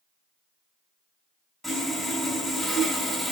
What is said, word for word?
(no speech)